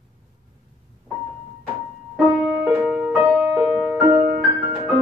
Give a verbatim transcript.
(no speech)